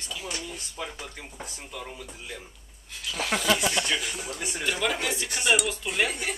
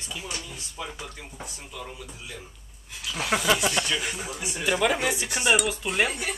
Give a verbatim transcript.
Cum mie se pare tot timpul că simt o aromă de lemn. Întrebarea mea este când ai rostul lemn